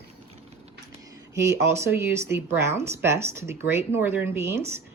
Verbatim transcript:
He also used the Brown's Best, the Great Northern beans,